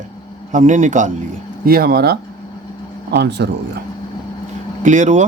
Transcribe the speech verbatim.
हमने निकाल लिए। ये हमारा आंसर हो गया। क्लियर हुआ?